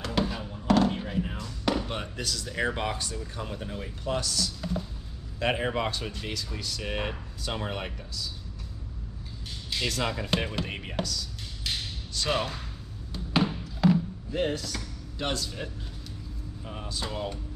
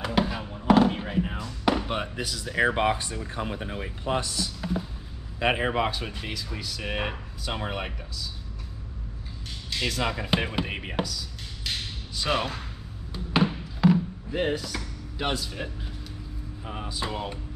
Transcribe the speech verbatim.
I don't have one on me right now, but this is the air box that would come with an oh eight Plus. That air box would basically sit somewhere like this. It's not going to fit with the A B S. So this does fit. Uh, so I'll